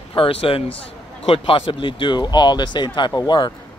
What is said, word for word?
persons could possibly do all the same type of work.